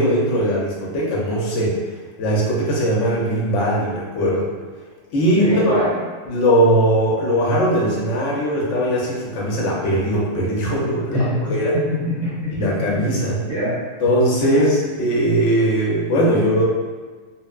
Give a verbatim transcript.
dentro de la discoteca, no sé. La discoteca se llamaba Green Valley, me acuerdo. Y lo, lo bajaron del escenario, estaba ya sin su camisa, la perdió, perdió la mujer y la camisa. Entonces, eh, bueno, yo